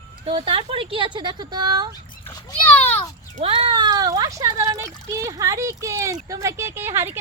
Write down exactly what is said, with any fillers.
তো তারপরে কি আছে দেখো তো, ওয়াও অসাধারণ একটি হারিকেন। তোমরা কে কে হারিকেন